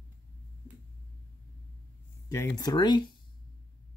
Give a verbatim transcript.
Game three.